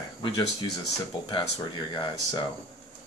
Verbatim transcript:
We just use a simple password here, guys, so